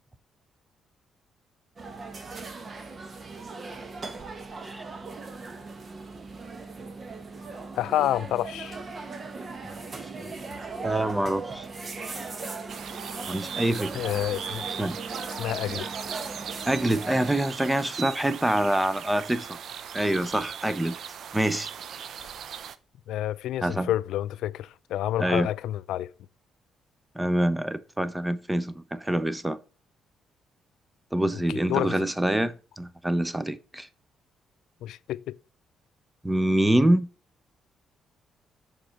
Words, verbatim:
Aha, معترفش. لا معرفش، ما عنديش اي فكره. آه، اسمها اسمها أجل. اجلت، ايوه فاكر فاكر انا شفتها في حته على على على تيك توك. ايوه صح اجلت. ماشي. آه، فينيس اند حسن. فيرب لو أنت فاكر عملوا حلقة ايوه كاملة عليها. انا اتفرجت على فيلم كان حلو أوي الصراحه. طب بص يا سيدي، أوكي انت دورك. بتغلس عليا انا هغلس عليك. مين